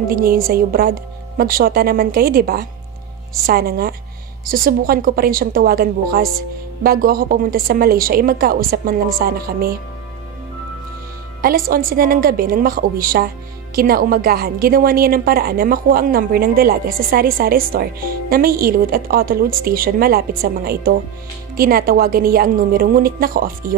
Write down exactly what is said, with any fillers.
Hindi niya yun sa'yo, Brad. Magsyota naman kayo, diba? Sana nga. Susubukan ko pa rin siyang tawagan bukas. Bago ako pumunta sa Malaysia ay magkausap man lang sana kami. Alas onse na ng gabi nang makauwi siya. Kinaumagahan, ginawa niya ng paraan na makuha ang number ng dalaga sa sari-sari store na may ilod at autoload station malapit sa mga ito. Tinatawagan niya ang numero ngunit naka-off iyon.